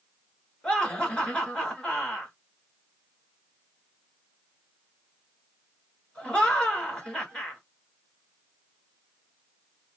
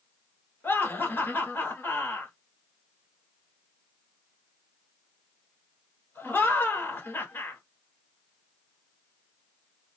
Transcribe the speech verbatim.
(no speech)